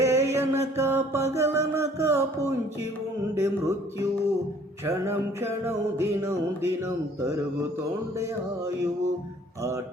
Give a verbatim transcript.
ఏయనక పగలనక పొంచి ఉండే మృత్యువు క్షణం క్షణం దినం దినం తరుగుతోండే ఆయువు.